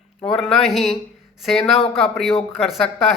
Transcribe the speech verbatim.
और न ही सेनाओं का प्रयोग कर सकता है।